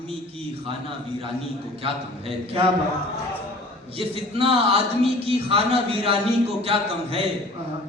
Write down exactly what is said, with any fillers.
आदमी की खाना वीरानी को क्या कम है, क्या बात। ये फितना आदमी की खाना वीरानी को क्या कम है।